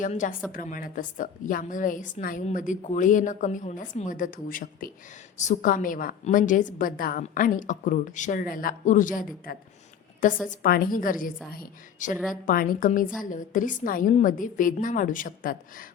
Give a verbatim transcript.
M जास्त प्रमाणात असतं, यामुळे स्नायूंमध्ये गोळे येणं कमी होण्यास मदत होऊ शकते. सुकामेवा म्हणजेच बदाम आणि अक्रोड शरीराला ऊर्जा देतात. तसंच पाणीही गरजेचं आहे. शरीरात पाणी कमी झालं तरी स्नायूंमध्ये वेदना वाढू शकतात.